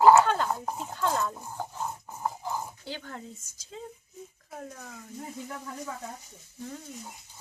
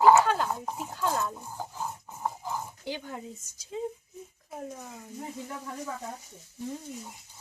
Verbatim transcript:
তীখালাল তীখালাল এভারেস্টের তীখালাল। ভালো বাটা আছে। হুম।